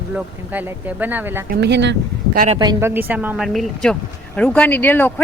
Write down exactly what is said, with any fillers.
blog કાલે બનાવેલા અમે હે ને કારાભાઈ બગીચામાં અમારે મિલ જો રૂગાની ડેલો